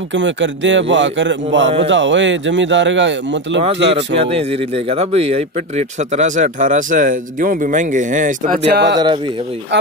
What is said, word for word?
में कर दे भाकर बता हुए जमींदार का मतलब पाँच हजार रुपया तेजी ले गया था भाई। पिट रेट सत्रह से अठारह से गेहूं भी महंगे हैं। इस तो अच्छा, भी है भाई।